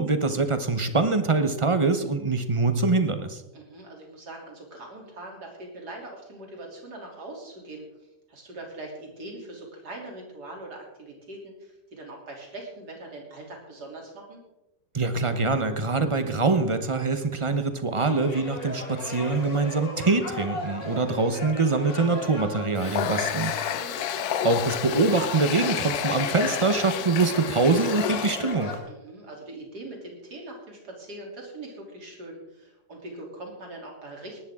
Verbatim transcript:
wird das Wetter zum spannenden Teil des Tages und nicht nur zum Hindernis. Mhm, also ich muss sagen, an so grauen Tagen, da fehlt mir leider oft die Motivation, dann auch rauszugehen. Hast du da vielleicht Ideen für so kleine Rituale oder Aktivitäten, die dann auch bei schlechtem Wetter den Alltag besonders locken? Ja, klar, gerne. Gerade bei grauem Wetter helfen kleine Rituale wie nach dem Spaziergang gemeinsam Tee trinken oder draußen gesammelte Naturmaterialien basteln. Auch das Beobachten der Regentropfen am Fenster schafft bewusste Pausen und hebt die Stimmung. Mhm, also die Idee mit dem Tee nach dem Spaziergang, das finde ich wirklich schön. Und wie kommt man denn auch bei